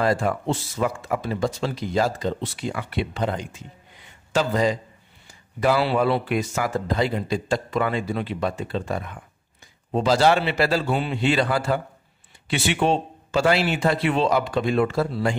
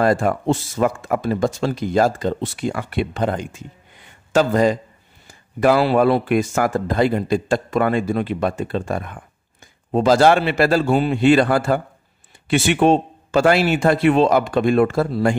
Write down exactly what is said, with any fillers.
आया था, उस वक्त अपने बचपन की याद कर उसकी आंखें भर आई थी। तब वह गांव वालों के साथ ढाई घंटे तक पुराने दिनों की बातें करता रहा। वो बाजार में पैदल घूम ही रहा था, किसी को पता ही नहीं था कि वो अब कभी लौटकर नहीं